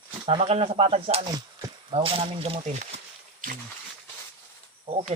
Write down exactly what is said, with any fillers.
Sama ka lang sa patag sa amin. Bago ka namin gamutin. Hmm. Okay.